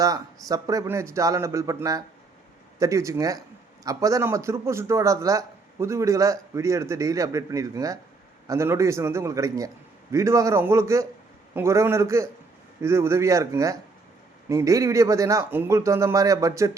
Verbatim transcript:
Subscribe பண்ணி வச்சுட்டு all என்ற பெல் பட்டனை தட்டி வச்சுக்கோங்க. அப்போ தான் நம்ம திருப்பூர் சுற்று வட்டாரத்தில் புது வீடுகளை வீடியோ எடுத்து டெய்லி அப்டேட் பண்ணியிருக்குங்க. அந்த நோட்டிஃபிகேஷன் வந்து உங்களுக்கு கிடைக்குங்க. வீடு வாங்குகிற உங்களுக்கு உங்கள் உறவினருக்கு இது உதவியாக இருக்குங்க. நீங்கள் டெய்லி வீடியோ பார்த்தீங்கன்னா உங்களுக்கு தகுந்த மாதிரி பட்ஜெட்